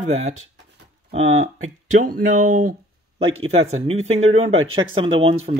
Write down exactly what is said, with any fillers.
that. Uh, I don't know like if that's a new thing they're doing, but I checked some of the ones from